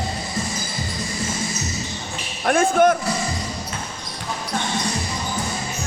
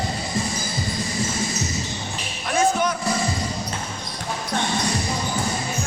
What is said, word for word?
Ano yung score?